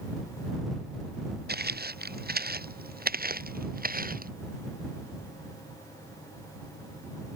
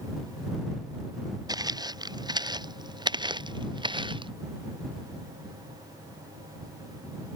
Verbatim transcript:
(no speech)